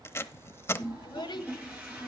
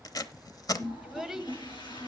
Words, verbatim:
Ready?